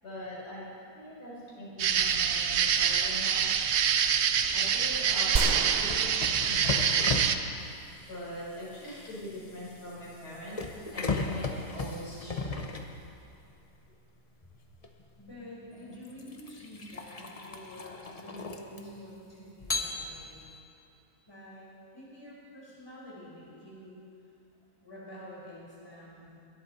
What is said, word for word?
but I think that's maybe not my preferred one. I think um, but I choose to be different from my parents because I can make my own decision. But did you really choose that, or was it always going to be that way? Like maybe your personality made you rebel against them.